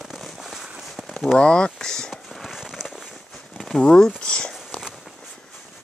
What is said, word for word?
rocks, roots,